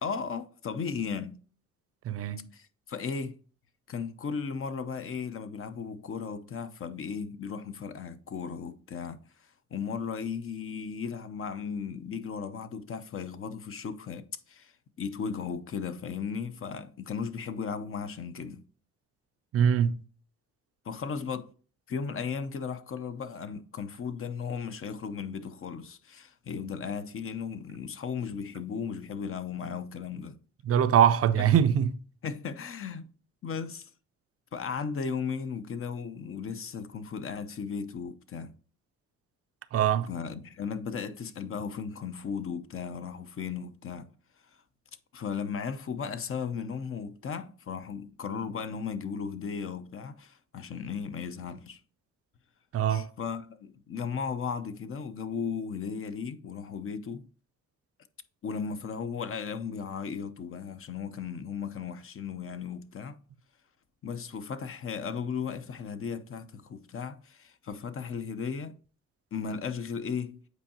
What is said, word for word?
اه اه طبيعي يعني. تمام. فايه، كان كل مرة بقى ايه لما بيلعبوا بالكورة وبتاع فبايه بيروح مفرقع الكورة وبتاع. ومرة يجي يلعب مع بيجري ورا بعض وبتاع فيخبطوا في الشوك فيتوجعوا كده فاهمني، فمكانوش بيحبوا يلعبوا معاه عشان كده. امم. فخلاص بقى في يوم من الأيام كده راح قرر بقى إن كان فود ده إن هو مش هيخرج من بيته خالص، هيفضل قاعد فيه لأنه أصحابه مش بيحبوه ومش بيحبوا يلعبوا معاه والكلام ده. ده له توحد يعني. بس فقعدنا يومين وكده و- ولسه الكونفود قاعد في بيته وبتاع. اه. فالحيوانات بدأت تسأل بقى هو فين كونفود وبتاع، راحوا فين وبتاع. فلما عرفوا بقى السبب من أمه وبتاع فراحوا قرروا بقى إن هما يجيبوا له هدية وبتاع عشان إيه ما يزعلش. اه. فجمعوا بعض كده وجابوا هدية ليه وراحوا بيته. ولما فتحوه هو لقاهم بيعيطوا بقى عشان هو كان هما كانوا وحشينه يعني وبتاع. بس وفتح قالوا له بقى افتح الهدية بتاعتك وبتاع. ففتح الهدية ما لقاش غير ايه،